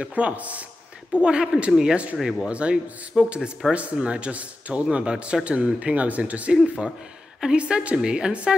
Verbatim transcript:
across. But what happened to me yesterday was I spoke to this person, I just told them about a certain thing I was interceding for, and he said to me, and